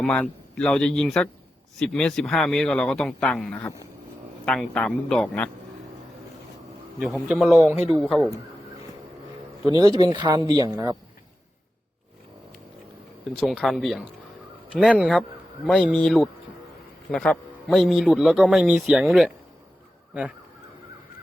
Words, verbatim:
ประมาณเราจะยิงสักสิบเมตรสิบห้าเมตรก็เราก็ต้องตั้งนะครับตั้งตามลูกดอกนะเดี๋ยวผมจะมาลองให้ดูครับผมตัวนี้ก็จะเป็นคานเบี่ยงนะครับเป็นทรงคานเบี่ยงแน่นครับไม่มีหลุดนะครับไม่มีหลุดแล้วก็ไม่มีเสียงด้วยนะ